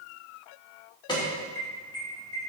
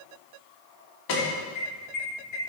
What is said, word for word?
(no speech)